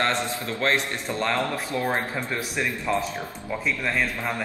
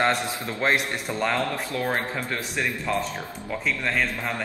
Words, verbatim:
For the waist is to lie on the floor and come to a sitting posture while keeping the hands behind the